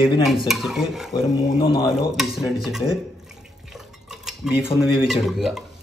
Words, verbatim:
വേവിനനുസരിച്ചിട്ട് ഒരു മൂന്നോ നാലോ വിസിലടിച്ചിട്ട് ബീഫൊന്ന് വേവിച്ചെടുക്കുക.